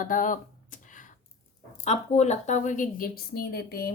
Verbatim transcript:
ज़्यादा आपको लगता होगा कि गिफ्ट्स नहीं देते,